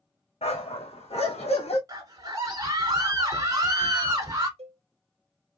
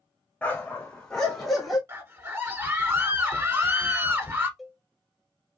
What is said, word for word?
(no speech)